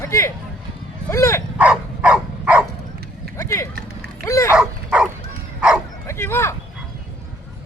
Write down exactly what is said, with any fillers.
ரக்கி சொல்லு ரக்கி சொல்லு ரக்கி வா